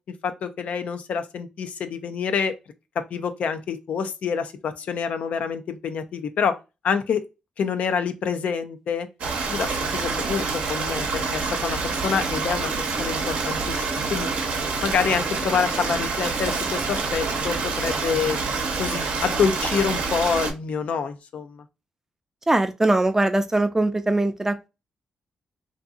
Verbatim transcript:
il fatto che lei non se la sentisse di venire, perché capivo che anche i costi e la situazione erano veramente impegnativi, però anche che non era lì presente, io la sentivo comunque con me, perché è stata una persona ed è una persona importantissima. Quindi magari anche provare a farla riflettere su questo aspetto potrebbe così addolcire un po' il mio no, insomma. Certo, no, ma guarda sono completamente d'ac